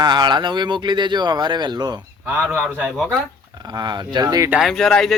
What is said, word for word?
હાડા નવે મોકલી દેજો સવારે વહેલો. સારું સારું સાહેબ. હોકા હા જલ્દી ટાઈમ સર આવી